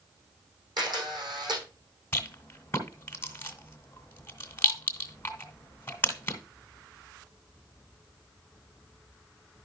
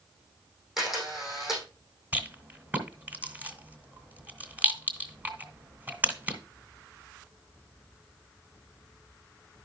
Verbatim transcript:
(no speech)